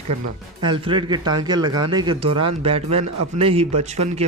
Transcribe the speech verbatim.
करना। अल्फ्रेड के टांके लगाने के दौरान बैटमैन अपने ही बचपन के